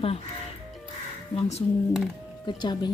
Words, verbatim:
Langsung ke cabenya.